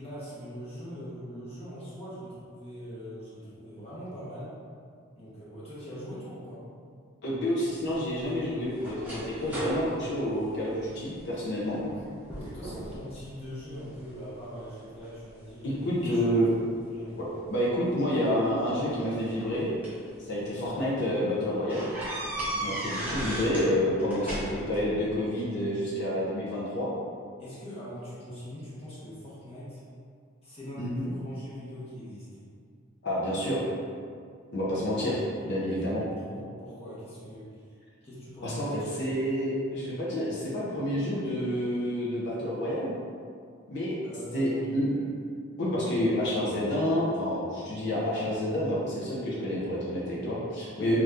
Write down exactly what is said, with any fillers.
Là, ce- le jeu, le jeu en soi, je l'ai trouvé, euh, je l'ai trouvé vraiment pas mal. Donc, euh, bah, toi, tu y as joué, toi, ou pas? Euh, B O six, non, j'y ai jamais joué, pour être honnête avec toi. J'ai vraiment joué au Call of Duty, personnellement. Et toi, c'est quoi ton type de jeu un peu, à part euh, G T A, tu m'as dit, mais Écoute, tu joues à euh, d'autres jeux, quoi? bah écoute, moi, il y a un, un jeu qui m'a fait vibrer. Ça a été Fortnite euh, Battle Royale. Ça m'a fait beaucoup vibrer euh, pendant cette période de Covid euh, jusqu'à deux mille vingt-trois. Est-ce que, avant que tu continues, tu penses que Fortnite, c'est l'un des plus Mhm. grands jeux vidéo qui existent? Ah, bien sûr, on va pas se mentir, bien évidemment. Pour- pourquoi? Qu'est-ce que, qu'est-ce que tu pourrais Parce me qu'en fait, dire sur... c'est, je vais pas dire, c'est pas le premier jeu de, de Battle Royale, mais c'est, Euh, l- oui, parce qu'il y a eu H un Z un, enfin, je te dis H un Z un, mais après, c'est le seul que je connais, pour être honnête avec toi. Oui,